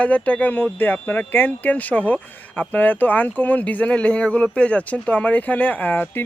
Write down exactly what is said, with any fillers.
হাজার টাকার মধ্যে আপনারা ক্যান ক্যান সহ আপনারা এত আনকমন ডিজাইনের লেহেঙ্গাগুলো পেয়ে যাচ্ছেন। তো আমার এখানে তিন